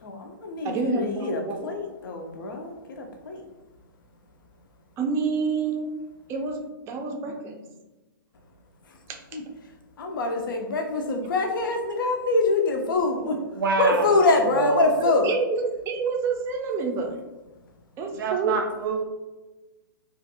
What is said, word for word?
Oh, I'm gonna need you to get a plate though, bro. Get a plate. I mean, it was that was breakfast. I'm about to say breakfast of crackheads, nigga. I need you to get food. Wow. Where the food at, bro? Where the food? It was, it was a cinnamon bun. It was That's food. not food.